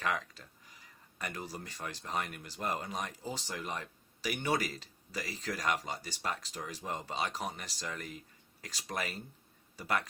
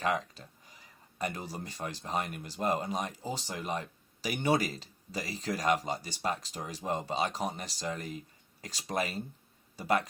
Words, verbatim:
character, and all the mythos behind him as well. And like also like they nodded that he could have like this backstory as well, but I can't necessarily explain the back